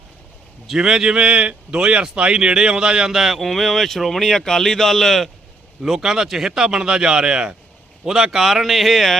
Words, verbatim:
ਜਿਵੇਂ ਜਿਵੇਂ ਦੋ ਹਜ਼ਾਰ ਸਤਾਈ ਨੇੜੇ ਆਉਂਦਾ ਜਾਂਦਾ ਉਵੇਂ ਉਵੇਂ ਸ਼੍ਰੋਮਣੀ ਅਕਾਲੀ ਦਲ ਲੋਕਾਂ ਦਾ ਚਹੇਤਾ ਬਣਦਾ ਜਾ ਰਿਹਾ ਹੈ। ਉਹਦਾ ਕਾਰਨ ਇਹ ਹੈ